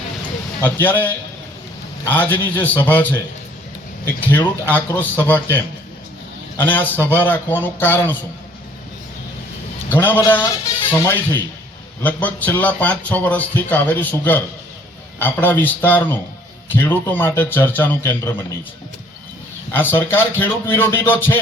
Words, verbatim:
અત્યારે આજની જે સભા છે એ ખેડૂત આક્રોશ સભા કેમ અને આ સભા રાખવાનું કારણ શું? ઘણા બધા સમયથી લગભગ છેલ્લા પાંચ છ વર્ષથી કાવેરી સુગર આપણા વિસ્તારનું ખેડૂતો માટે ચર્ચાનું કેન્દ્ર બન્યું છે. આ સરકાર ખેડૂત વિરોધી તો છે,